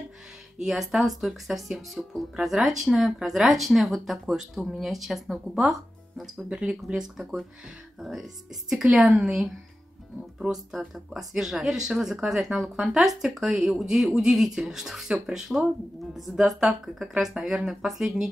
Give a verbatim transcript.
И осталось только совсем все полупрозрачное, прозрачное, вот такое, что у меня сейчас на губах. Вот Faberlic блеск такой э, стеклянный, просто так, освежает. Я решила заказать на Look Fantastic, и удив, удивительно, что все пришло с доставкой как раз, наверное, в последний